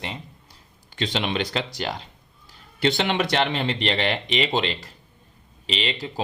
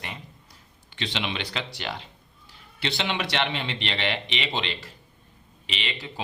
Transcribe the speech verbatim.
देखते हैं question number इसका चार। क्वेश्चन नंबर चार में हमें दिया गया है एक और एक एक